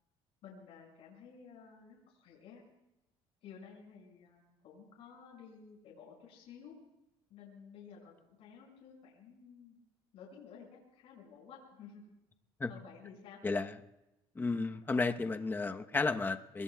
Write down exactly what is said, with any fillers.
Mình, à, cảm thấy, ơ, rất là khỏe. Chiều nay thì, à, cũng có đi chạy bộ chút xíu, nên bây giờ còn tỉnh táo, chứ khoảng nửa tiếng nữa thì chắc khá buồn ngủ á. Còn bạn thì sao? Vậy là ừm, hôm nay thì mình, ờ, khá là mệt vì